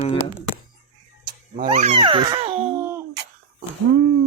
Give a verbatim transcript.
Mari,